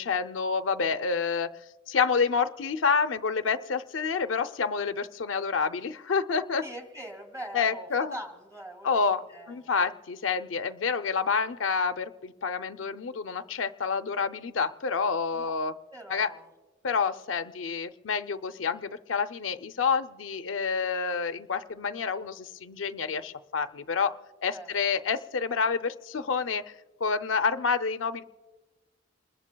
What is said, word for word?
dicendo: "Vabbè, ehm, siamo dei morti di fame con le pezze al sedere, però siamo delle persone adorabili." Sì, è vero, beh, oh, fa Ecco. tanto, eh, voglio Oh, dire. infatti senti, è vero che la banca per il pagamento del mutuo non accetta l'adorabilità, No, però maga però però senti, meglio così, anche perché alla fine i soldi, ehm, in qualche maniera uno se si ingegna riesce a farli, però essere certo. essere brave persone con armate di nobili